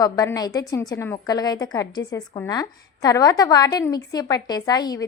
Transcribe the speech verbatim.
కొబ్బరిని అయితే చిన్న చిన్న ముక్కలుగా అయితే కట్ చేసేసుకున్నా. తర్వాత వాటిని మిక్సీ పట్టేసా. ఈ